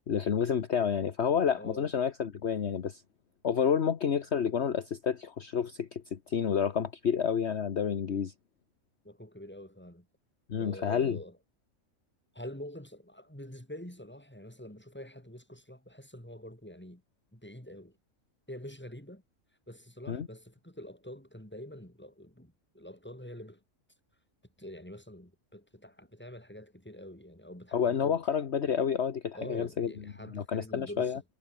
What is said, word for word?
اللي في الموسم بتاعه يعني. فهو لا، ما اظنش انه هيكسب الاجوان يعني، بس اوفرول ممكن يكسر الاجوان والاسيستات، يخش له في سكه ستين، وده رقم كبير قوي يعني على الدوري الانجليزي. رقم كبير قوي فعلا. امم فهل آه، هل ممكن صلاح؟ بالنسبه لي صلاح يعني مثلا لما اشوف اي حد بيذكر صلاح بحس ان هو برضو يعني بعيد قوي. هي مش غريبه، بس صلاح، مم؟ بس فكره الابطال كان دايما ال- الابطال هي اللي بت, بت يعني مثلا بت بتع- بتعمل حاجات كتير قوي يعني، او هو ان بتحول. هو خرج بدري قوي، اه دي كانت حاجه اه غلسه يعني جدا، حد لو كان خارج من استنى دور الس... شويه.